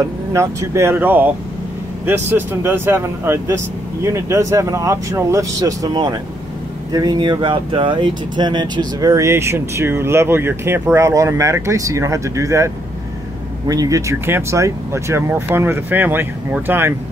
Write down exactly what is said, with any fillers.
Not too bad at all. This system does have an, or this unit does have an optional lift system on it, giving you about uh, eight to ten inches of variation to level your camper out automatically, so you don't have to do that when you get to your campsite. Let you have more fun with the family, more time.